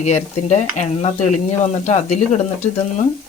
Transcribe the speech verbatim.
നാളികേരത്തിൻ്റെ എണ്ണ തെളിഞ്ഞ് വന്നിട്ട് അതിൽ കിടന്നിട്ട് ഇതൊന്ന്